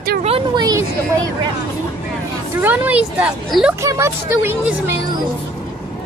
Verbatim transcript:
The runway is the way around. The runway is the... Look how much the wings move.